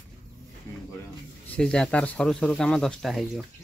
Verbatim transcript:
से जा तार सरू सरू काम दसटा है जो